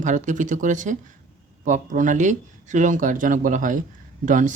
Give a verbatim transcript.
ভারতকে পৃথক করেছে। পপ প্রণালী শ্রীলঙ্কার জনক বলা হয় ডন